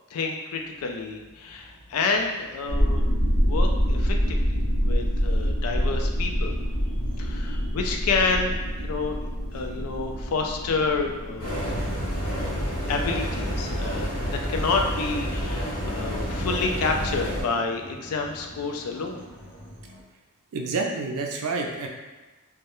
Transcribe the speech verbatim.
think critically, and uh, work effectively with uh, diverse people, which can you know uh, you know foster uh, abilities uh, that cannot be uh, fully captured by exam scores alone. Exactly, that's right.